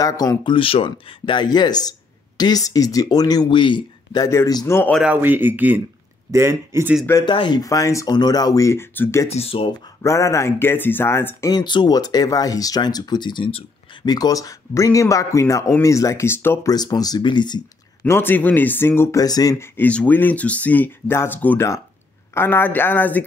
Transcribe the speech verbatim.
that conclusion that yes, this is the only way, that there is no other way again, then it is better he finds another way to get it solved rather than get his hands into whatever he's trying to put it into. Because bringing back Queen Naomi is like his top responsibility. Not even a single person is willing to see that go down. And, and as the